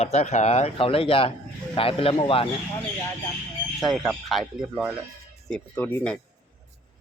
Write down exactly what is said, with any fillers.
สาขาเขาไร่ยาขายไปแล้วเมื่อวานนี้ใช่ครับขายไปเรียบร้อยแล้วสี่ประตูดีแม็ก